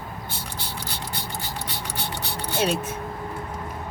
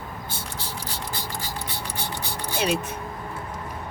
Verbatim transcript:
Evet.